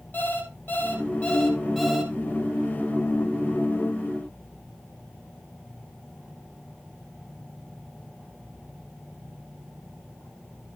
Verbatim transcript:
(no speech)